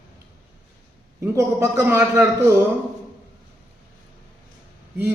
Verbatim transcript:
ఇంకొక పక్క మాట్లాడుతూ